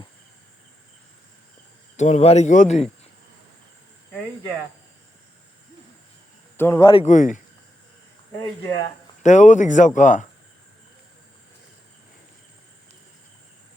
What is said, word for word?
তোমার বাড়ি কি ওদিক? এই যে তোমার বাড়ি কই? এই যে তে ওদিক যাও কা?